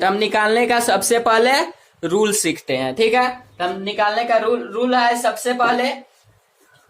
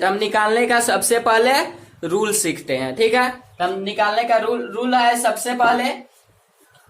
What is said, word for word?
तो हम निकालने का सबसे पहले रूल सीखते हैं, ठीक है। तो हम निकालने का रूल रूल है सबसे पहले